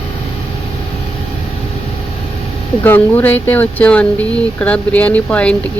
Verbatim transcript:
గంగూర్ అయితే వచ్చామండి ఇక్కడ బిర్యానీ పాయింట్కి.